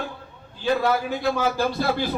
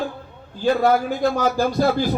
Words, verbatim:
ये रागिनी के माध्यम से अभी